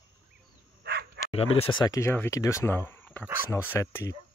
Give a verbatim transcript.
Acabei de acessar aqui e já vi que deu sinal. Tá com sinal sete